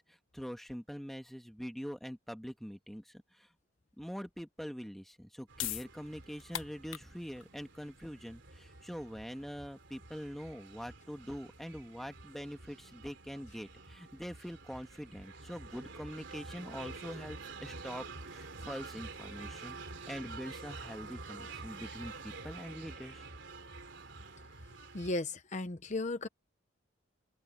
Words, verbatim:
through simple message, video, and public meetings, more people will listen. So clear communication reduce fear and confusion. So when uh, people know what to do and what benefits they can get, they feel confident. So good communication also helps stop false information and builds a healthy connection between people and leaders. Yes, and clear